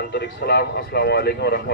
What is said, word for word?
আন্তরিক সালাম। আসসালামু আলাইকুম ওয়া রাহমাতুল্লাহ।